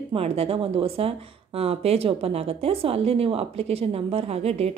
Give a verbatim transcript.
Click ಮಾಡಿದಾಗ ಒಂದು ಹೊಸ ಪೇಜ್ ಓಪನ್ ಆಗುತ್ತೆ. ಸೊ ಅಲ್ಲಿ ನೀವು ಅಪ್ಲಿಕೇಶನ್ ನಂಬರ್ ಹಾಗೆ ಡೇಟ್